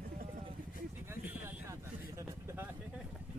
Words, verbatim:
Tinggal di tengah.